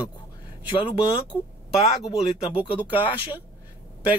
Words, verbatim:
A gente vai no banco, paga o boleto na boca do caixa, pega